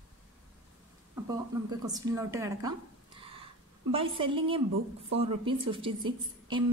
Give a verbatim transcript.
അപ്പോൾ നമുക്ക് ക്വസ്റ്റ്യനിലോട്ട് കിടക്കാം. By selling a book for rupees fifty-six, a